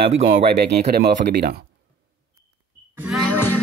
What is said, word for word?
We going right back in. Cut that motherfucker beat on.